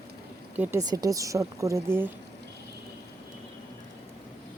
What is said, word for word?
কেটে সেটে শর্ট করে দিয়ে